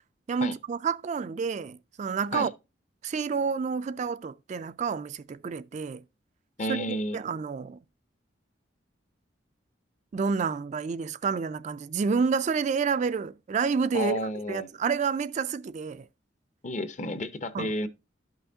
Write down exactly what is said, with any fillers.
でも、そはい。の運んで、その中を、はい。せいろの蓋を取って中を見せてくれて、それで、あえー、の、どんなんがいいですかみたいな感じで、自分がそれで選べる、ライブであ選べるやつ、ー、あれがめっちゃ好きで、いいですね。出来たうん。て